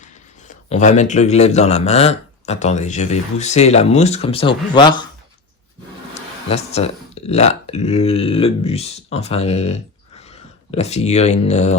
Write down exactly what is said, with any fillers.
On va mettre le glaive dans la main. Attendez, je vais pousser la mousse comme ça, on peut voir. Là, là le bus, enfin le, la figurine